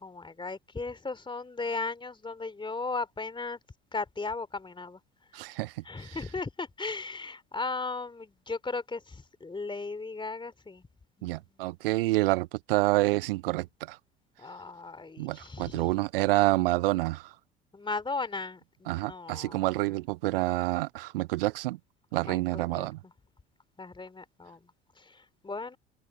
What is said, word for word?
Oh my God, es que esos son de años donde yo apenas gateaba o caminaba. Am, yo creo que es Lady Gaga, sí. Ya, ok, la respuesta es incorrecta. Ay, Bueno, cuatro uno era Madonna. Madonna, Ajá, así como el no. rey del pop era Michael Jackson, la reina era Michael Madonna. Jackson, la reina. um, bueno.